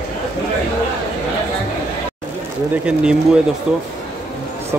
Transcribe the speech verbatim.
ये देखिए नींबू है दोस्तों,